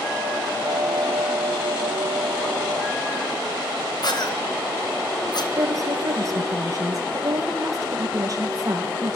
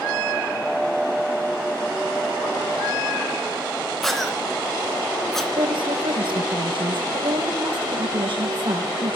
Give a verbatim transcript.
Police authorities regulations, all must be in relation to